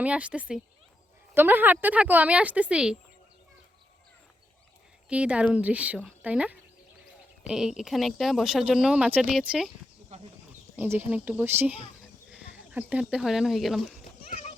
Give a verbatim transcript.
আমি আসতেছি, তোমরা হাঁটতে থাকো, আমি আসতেছি। কি দারুণ দৃশ্য, তাই না? এই এখানে একটা বসার জন্য মাচা দিয়েছে, এই যেখানে একটু বসি। হাঁটতে হাঁটতে হয়রান হয়ে গেলাম।